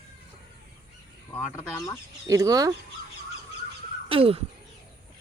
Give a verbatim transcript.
Water తేమ్మా. ఇదిగో